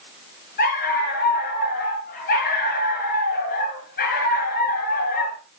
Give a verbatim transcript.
(no speech)